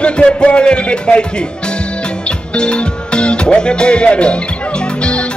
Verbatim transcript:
The tempo a little bit, Mikey. What the boy got there?